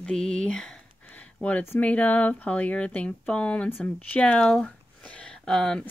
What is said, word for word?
the what it's made of, polyurethane foam and some gel. Um,